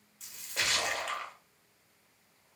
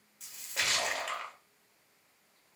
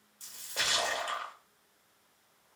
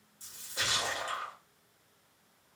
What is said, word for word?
(no speech)